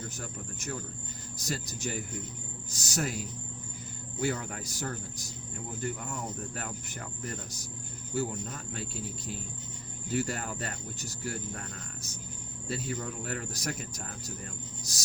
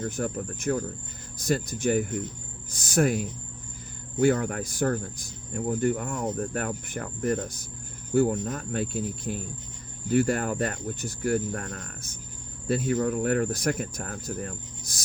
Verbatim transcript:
up of the children sent to Jehu, saying, We are thy servants, and will do all that thou shalt bid us. We will not make any king. Do thou that which is good in thine eyes. Then he wrote a letter the second time to them,